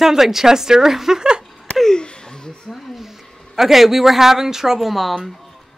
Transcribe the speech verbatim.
Sounds like Chester. I'm just saying. Okay, we were having trouble, Mom.